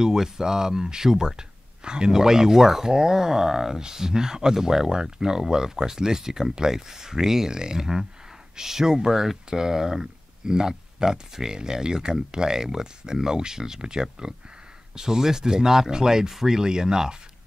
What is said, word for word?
do with um, Schubert in the well, way you work. Of course. Mm-hmm. Oh, the way I work. No, well, of course, Liszt you can play freely. Mm-hmm. Schubert, uh, not that freely. You can play with emotions, but you have to... So Liszt is not uh, played freely enough.